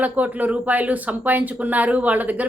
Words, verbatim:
కోట్ల రూపాయలు సంపాదించుకున్నారు. వాళ్ళ దగ్గర